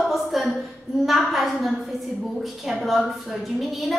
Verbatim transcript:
Estou postando na página no Facebook, que é Blog Flor de Menina.